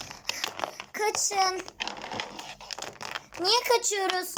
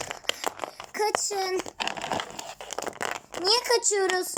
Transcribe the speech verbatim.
Kaçın. Niye kaçıyoruz?